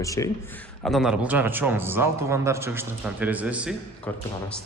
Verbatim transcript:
Андан ары бул жагы чоң зал, туугандар чыгыш тараптан терезеси, көрүп турганыбыздай.